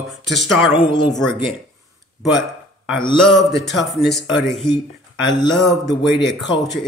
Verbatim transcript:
to start all over again. But I love the toughness of the Heat. I love the way their culture